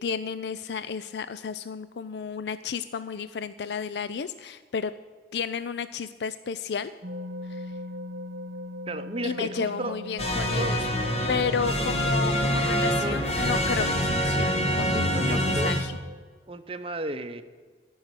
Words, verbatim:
tienen esa, esa, o sea, son como una chispa muy diferente a la del Aries, pero tienen una chispa especial Claro, y mira me que llevo muy justo, bien con ellos. Pero como, como relación, no creo que funcione como un como aprendizaje. justo un tema de